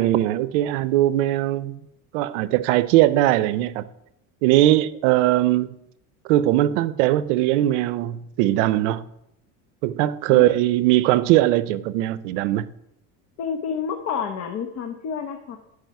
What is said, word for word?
เหนื่อยโอเคอ่ะดูแมวก็อาจจะคลายเครียดได้อะไรเงี้ยครับทีนี้เอ่อคือผมมันตั้งใจว่าจะเลี้ยงแมวสีดำเนาะคุณตั๊กเคยมีความเชื่ออะไรเกี่ยวกับแมวสีดำไหมจริงๆเมื่อก่อนนะมีความเชื่อนะคะ